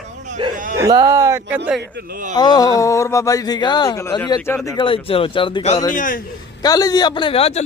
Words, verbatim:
ਲਾ ਕਹਿੰਦੇ ਓ ਹੋਰ ਬਾਬਾ ਜੀ ਠੀਕ ਆ ਵਧੀਆ ਚੜ੍ਹਦੀ ਕਲਾ। ਚਲੋ ਚੜ੍ਹਦੀ ਕਲਾ। ਕੱਲ ਜੀ ਆਪਣੇ ਵਿਆਹ